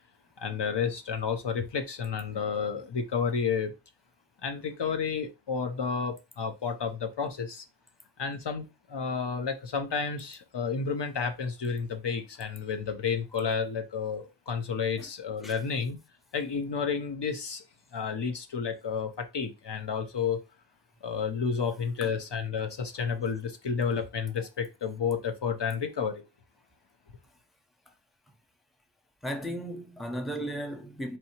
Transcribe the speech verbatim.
and uh, rest and also reflection and uh, recovery uh, and recovery or the uh, part of the process. And some uh, like sometimes uh, improvement happens during the breaks and when the brain collar like uh, consolidates uh, learning. Like ignoring this uh, leads to like uh, fatigue and also uh, lose of interest and uh, sustainable skill development respect uh, both effort and recovery. I think another layer people